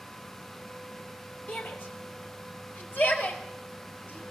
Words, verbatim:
Damn it! Damn it!